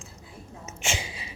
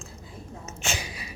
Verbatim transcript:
ไหนนอน